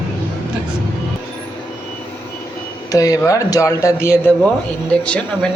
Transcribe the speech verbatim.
তো এবার জলটা দিয়ে দেব ইন্ডাকশন ওভেনে।